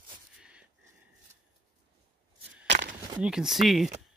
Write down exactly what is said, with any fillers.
And you can see